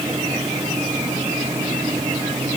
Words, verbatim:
(no speech)